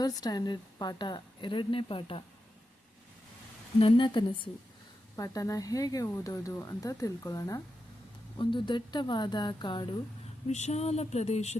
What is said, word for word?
Third standard ಪಾಠ ಎರಡನೇ ಪಾಠ ನನ್ನ ಕನಸು ಪಾಠನ ಹೇಗೆ ಓದೋದು ಅಂತ ತಿಳ್ಕೊಳ್ಳೋಣ. ಒಂದು ದಟ್ಟವಾದ ಕಾಡು, ವಿಶಾಲ ಪ್ರದೇಶ,